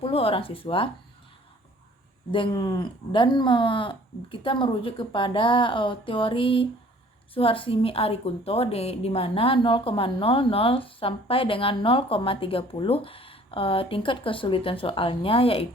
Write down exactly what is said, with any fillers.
puluh orang siswa dan me, kita merujuk kepada uh, teori Suharsimi Arikunto di, di mana nol koma nol nol sampai dengan nol koma tiga nol uh, tingkat kesulitan soalnya yaitu